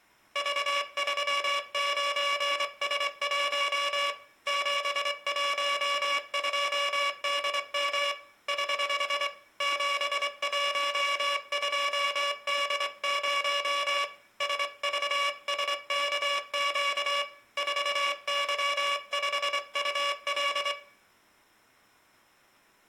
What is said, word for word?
(no speech)